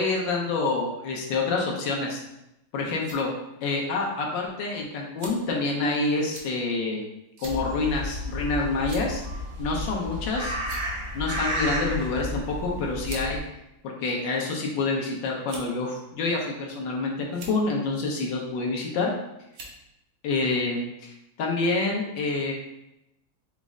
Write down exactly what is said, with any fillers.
ir dando, este, otras opciones. Por ejemplo, eh, ah, aparte en Cancún también hay este como ruinas, ruinas mayas. No son muchas, no están muy grandes los lugares tampoco, pero sí hay, porque a eso sí pude visitar cuando yo, yo ya fui personalmente a Cancún, entonces sí los pude visitar. Eh, también eh,